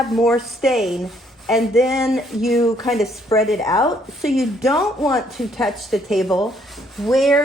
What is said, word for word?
more stain, and then you kind of spread it out. So you don't want to touch the table where